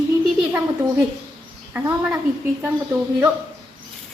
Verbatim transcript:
พี่พี่พี่ทางประตูพี่อ่ะน้องมาละพี่พี่ทางประตูพี่ลูก